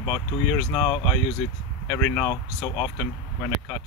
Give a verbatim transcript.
About two years now. I use it every now so often when I cut.